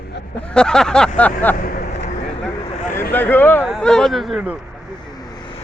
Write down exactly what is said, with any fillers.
ఇంతకు సినిమా చూసిండు.